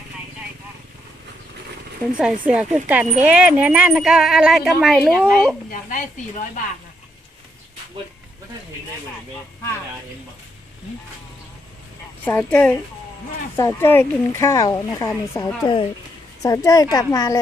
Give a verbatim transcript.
คนใส่เสื้อคือกันเด้เนี่ยนั่นก็อะไรก็ไม่รู้อยากได้สี่ร้อยบาทนะว่าถ้าเห็นได้เหมือนเวลาเห็นบอกสาวเจ้ยสาวเจ้ยกินข้าวนะคะมีสาวเจ้ยสาวเจ้ยกลับมาเลย